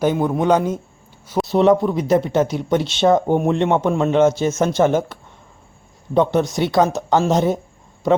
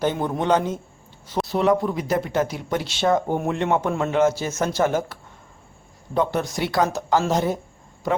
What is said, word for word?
तैमूर मुलानी, सोलापूर विद्यापीठातील परीक्षा व मूल्यमापन मंडळाचे संचालक डॉक्टर श्रीकांत अंधारे,